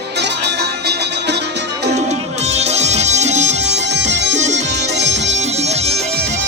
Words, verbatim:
(no speech)